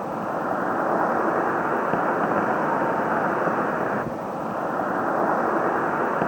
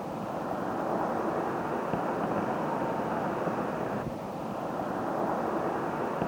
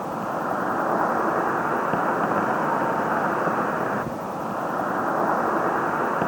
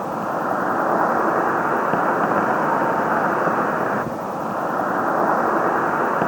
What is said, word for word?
(no speech)